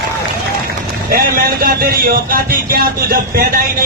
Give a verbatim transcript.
ए मेनका तेरी औकात ही क्या, तू जब पैदा ही नहीं